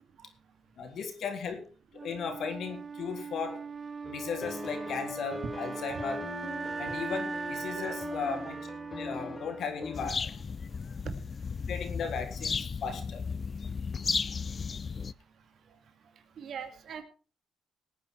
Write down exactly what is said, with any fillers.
Uh, this can help in uh, finding cure for diseases like cancer, Alzheimer, and even diseases uh, which uh, don't have any vaccine. Getting the vaccines faster. Yes, and